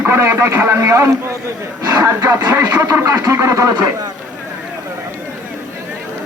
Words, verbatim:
করে এটা খেলার নিয়ম। সাজ্জাদ শেষ চতুর্কাষ্টি করে চলেছে।